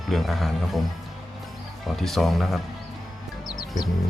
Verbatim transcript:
เรื่องอาหารครับผมข้อที่สองนะครับเป็น